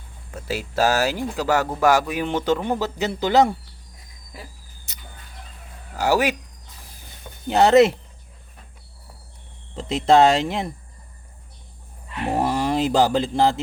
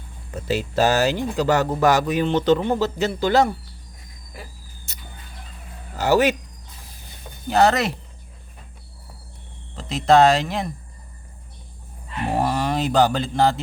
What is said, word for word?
Patay tayo niyan. Kabago-bago yung motor mo. Ba't ganito lang? Awit. Nyari. Patay tayo niyan. Mukhang ibabalik natin.